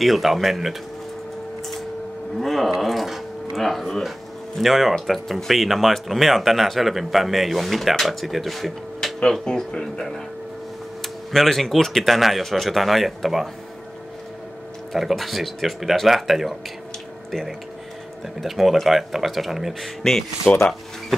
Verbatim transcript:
ilta on mennyt. No, no, joo joo, tästä on piina maistunut. Minä on tänään selvinpäin, minä ei juo mitään, paitsi tietysti. Sä olet kuskin tänään. Minä olisin kuski tänään, jos olisi jotain ajettavaa. Tarkoitan siis, että jos pitäisi lähteä johonkin. Tietenkin. Mitäs muutakaan ajettavaa, jos on niin. Niin, tuota,